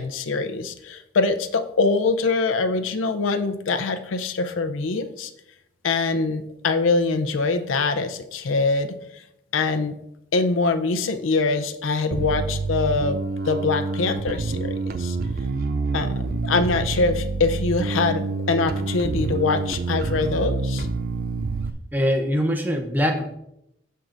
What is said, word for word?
series, but it's the older original one that had Christopher Reeves, and I really enjoyed that as a kid. And in more recent years, I had watched the the Black Panther series. Um, I'm not sure if, if you had an opportunity to watch either of those. Uh, you mentioned Black